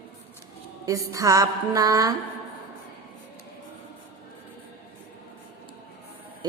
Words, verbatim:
स्थापना